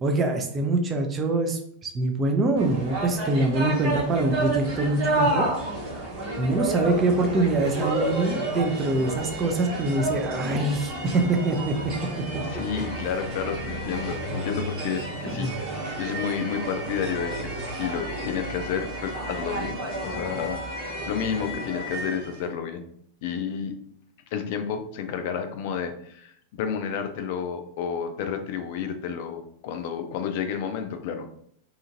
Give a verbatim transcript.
Oiga, este muchacho es, es muy bueno, ¿no? Pues tengámoslo en cuenta para un proyecto mucho mejor. Uno no sabe qué oportunidades hay ahí dentro de esas cosas que uno dice, ay. Sí, claro, claro, te entiendo, te entiendo porque sí, yo soy muy, muy partidario de que si lo tienes que hacer, pues hazlo bien. O sea, lo mínimo que tienes que hacer es hacerlo bien. Y el tiempo se encargará como de remunerártelo o de retribuírtelo cuando, cuando llegue el momento, claro.